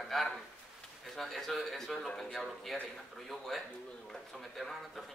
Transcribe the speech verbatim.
la carne. Eso, eso, eso es lo que el diablo quiere, y nuestro yugo es someternos a nuestro Señor.